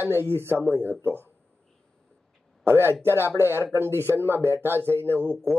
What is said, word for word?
ને એ સમય હતો. હવે અત્યારે આપણે એર કન્ડિશનમાં બેઠા છે ને હું